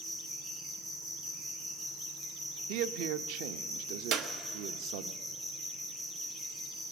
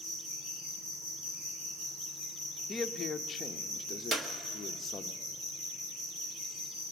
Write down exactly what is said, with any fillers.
He appeared changed, as if he had suddenly